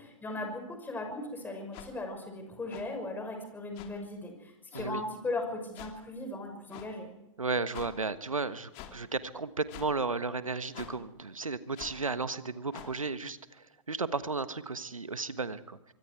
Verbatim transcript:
Il y en a beaucoup qui racontent que ça les motive à lancer des projets ou alors à explorer de nouvelles idées, ce qui rend Oui. un petit peu leur quotidien plus vivant et plus engagé. Ouais, je vois. Bah, tu vois, je, je capte complètement leur, leur énergie de, com- de, tu sais, d'être motivé à lancer des nouveaux projets juste, juste en partant d'un truc aussi, aussi banal, quoi.